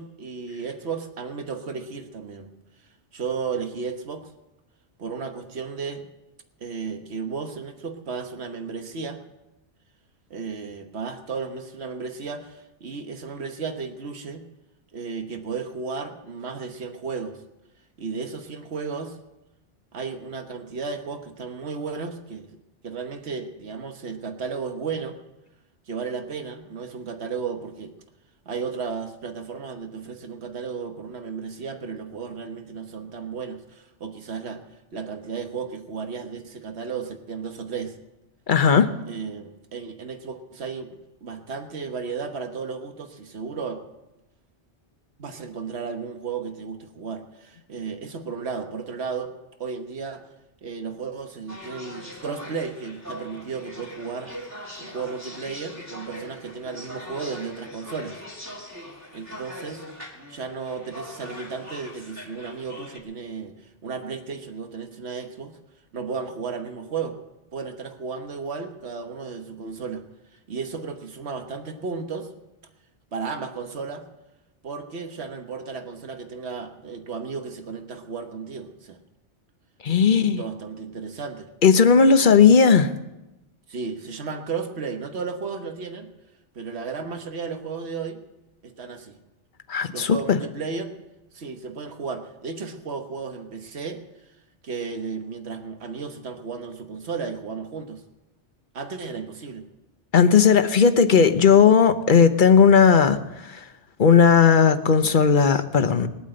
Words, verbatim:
y Xbox, a mí me tocó elegir también. Yo elegí Xbox por una cuestión de eh, que vos en Xbox pagás una membresía, eh, pagás todos los meses una membresía y esa membresía te incluye eh, que podés jugar más de cien juegos. Y de esos cien juegos hay una cantidad de juegos que están muy buenos, que, que realmente, digamos, el catálogo es bueno, que vale la pena, no es un catálogo porque hay otras plataformas donde te ofrecen un catálogo por una membresía, pero los juegos realmente no son tan buenos, o quizás la, la cantidad de juegos que jugarías de ese catálogo serían dos o tres. Ajá. Eh, en, en Xbox hay bastante variedad para todos los gustos y seguro vas a encontrar algún juego que te guste jugar. Eh, eso por un lado. Por otro lado, hoy en día eh, los juegos eh, tienen crossplay, que está permitido que puedas jugar juegos multiplayer con personas que tengan el mismo juego desde otras consolas. Entonces ya no tenés esa limitante de que si un amigo tuyo tiene una PlayStation y vos tenés una Xbox, no puedan jugar al mismo juego. Pueden estar jugando igual cada uno desde su consola. Y eso creo que suma bastantes puntos para ambas consolas, porque ya no importa la consola que tenga eh, tu amigo que se conecta a jugar contigo. O sea, es un punto bastante interesante. Eso no me lo sabía. Sí, se llaman crossplay. No todos los juegos lo tienen, pero la gran mayoría de los juegos de hoy están así. Ah, los juegos súper. multiplayer, sí, se pueden jugar. De hecho, yo juego juegos en P C que eh, mientras amigos están jugando en su consola y jugamos juntos. Antes era imposible. Antes era, fíjate que yo eh, tengo una, una consola, perdón,